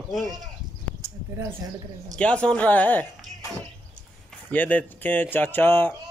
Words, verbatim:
क्या सुन रहा है? ये देखें चाचा